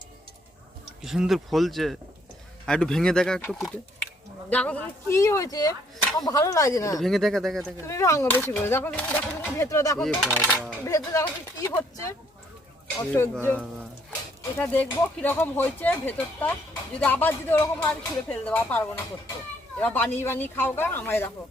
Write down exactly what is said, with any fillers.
কি সুন্দর ফলছে, আর একটু ভেঙে দেখা একটু কুটে দেখো তুমি কি হয়েছে, আমার ভালো লাগে না। ভেঙে দেখা দেখা দেখা তুমি ভাঙো বেশি করে, দেখো তুমি দেখো তুমি ভেতরে দেখো, ভেতরে দেখো কি হচ্ছে, অসহ্য। এটা দেখবো কিরকম হয়েছে ভেতরটা, যদি আবার যদি ওরকম হয় ছুঁড়ে ফেলে দেবো, পারবো না করতে। এবার বানিয়ে বানিয়ে খাও গা, আমায় দেখো